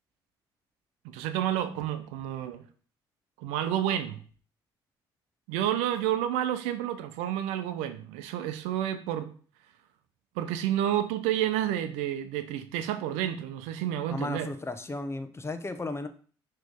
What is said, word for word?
Entonces tómalo como, como, como algo bueno. Yo lo, yo lo malo siempre lo transformo en algo bueno. Eso, eso es por, porque si no tú te llenas de, de, de tristeza por dentro. No sé si me hago Mamá, la entender. frustración. Y tú sabes que por lo menos